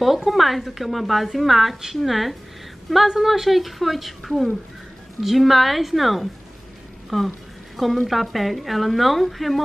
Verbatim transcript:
pouco mais do que uma base mate, né? Mas eu não achei que foi, tipo, demais, não. Ó, como tá a pele. Ela não removeu.